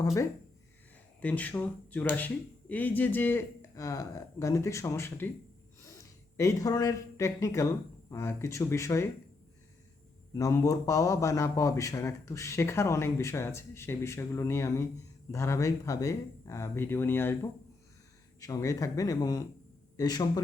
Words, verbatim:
হবে তিনশো চুরাশি। এই যে যে গাণিতিক সমস্যাটি, এই ধরনের টেকনিক্যাল কিছু বিষয়ে নম্বর পাওয়া বা না পাওয়া বিষয় না, কিন্তু শেখার অনেক বিষয় আছে। সেই বিষয়গুলো নিয়ে আমি ধারাবাহিকভাবে ভিডিও নিয়ে আসবো, সঙ্গেই থাকবেন এবং এই সম্পর্কে